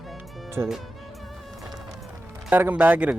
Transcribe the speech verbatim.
சரி எல்லாருக்கும் பேக் இருக்கு.